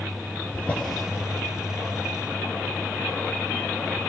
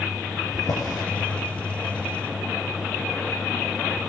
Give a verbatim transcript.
(no speech)